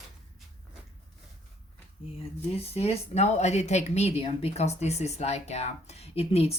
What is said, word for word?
Yeah, this is, no, I did take medium because this is like, uh, it needs